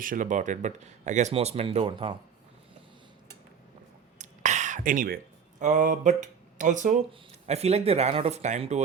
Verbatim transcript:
about it, but I guess most men don't, huh? Anyway, uh, but also I feel like they ran out of time towards